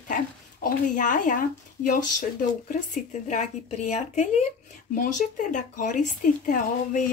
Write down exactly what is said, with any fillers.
Ove jaja još da ukrasite, dragi prijatelji, možete da koristite ovaj